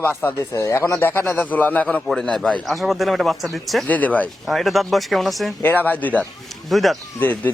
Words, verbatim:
বাচ্চা দিছে এখনো দেখা নাই, ঝুলানো এখনো পড়ে নাই ভাই। আশা করি দিলাম এটা বাচ্চা দিচ্ছে। জি জি ভাই। এটা দাঁত বয়স কেমন আছে? এরা ভাই দুই দাঁত। দুই দাঁত? জি।